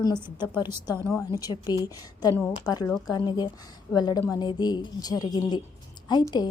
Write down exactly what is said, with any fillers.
సిద్ధపరుస్తాను అని చెప్పి తను పరలోకానికి వెళ్ళడం అనేది జరిగింది. అయితే